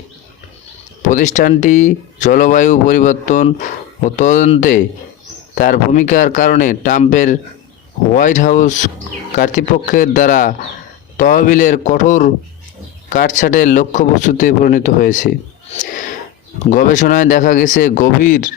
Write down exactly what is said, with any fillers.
প্রতিষ্ঠানটি জলবায়ু পরিবর্তন ও তদন্তে তার ভূমিকার কারণে ট্রাম্পের হোয়াইট হাউস কর্তৃপক্ষের দ্বারা তহবিলের কঠোর কাটছাঁটের লক্ষ্যবস্তুতে পরিণত হয়েছে। গবেষণায় দেখা গেছে, গভীর